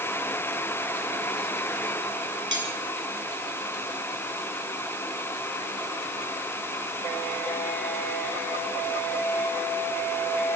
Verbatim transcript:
(no speech)